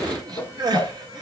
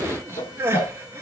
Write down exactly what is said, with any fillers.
(no speech)